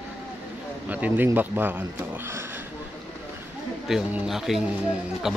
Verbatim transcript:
Matinding bakbakan to. Ito yung aking